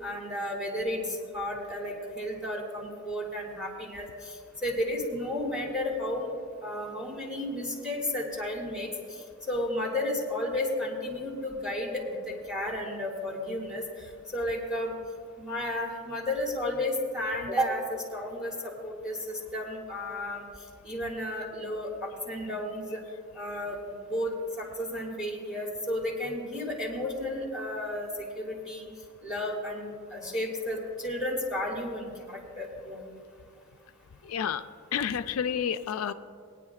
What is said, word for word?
and uh, whether it's heart uh, like health or comfort and happiness. So there is no matter how uh, how many mistakes a child makes, so mother is always continue to guide with the care and uh, forgiveness. So like uh, my uh, mother is always stand as the strongest supportive system, uh, even uh, low ups and downs, uh, both success and failures. So they can give emotional uh, security, love, and uh, shapes the children's value and character. Yeah. Yeah, actually, uh,